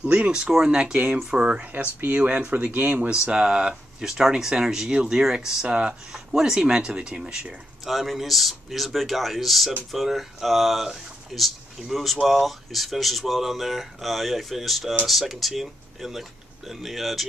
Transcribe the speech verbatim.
Leading scorer in that game for S P U and for the game was uh, your starting center, Gilles Dierix. Uh, what has he meant to the team this year? I mean, he's he's a big guy. He's a seven-footer. Uh, he's he moves well. He finishes well down there. Uh, yeah, he finished uh, second team in the in the uh,